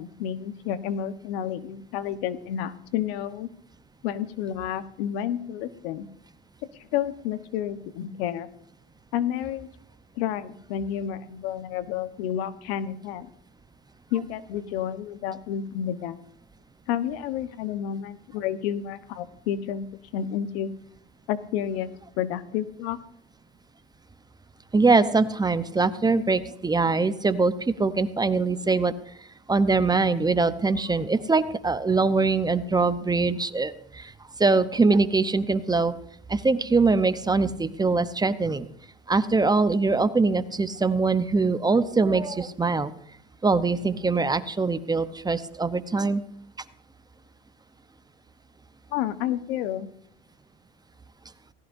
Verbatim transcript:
means you're emotionally intelligent enough to know when to laugh and when to listen. It shows maturity and care. A marriage thrives when humor and vulnerability walk hand in hand. You get the joy without losing the depth. Have you ever had a moment where humor helped you transition into a serious, productive talk? Yes, sometimes laughter breaks the ice so both people can finally say what on their mind without tension. It's like uh, lowering a drawbridge uh, so communication can flow. I think humor makes honesty feel less threatening. After all, you're opening up to someone who also makes you smile. Well, do you think humor actually builds trust over time? Huh, I do.